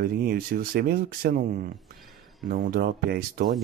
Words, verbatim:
Se você, mesmo que você não, não drop a Stone,